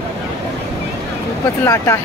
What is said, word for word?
खूपच लाटा आहे.